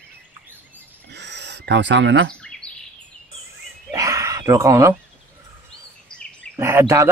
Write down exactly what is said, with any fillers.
thao xong rồi nó rồi còn nó đạp